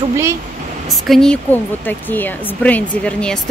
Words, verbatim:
рублей с коньяком вот такие, с бренди, вернее,